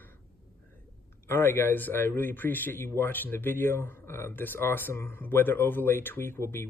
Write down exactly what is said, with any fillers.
All right, guys, I really appreciate you watching the video. Uh, this awesome weather overlay tweak will be